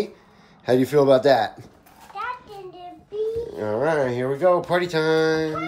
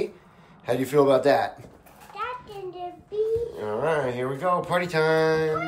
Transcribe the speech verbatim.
How do you feel about that? That's in the beach. All right, here we go. Party time.